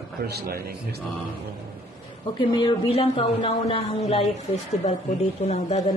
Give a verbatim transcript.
First Laying Festival. Uh, okay, Mayor, bilang kauna-unahang Layog Festival po dito ng Dagan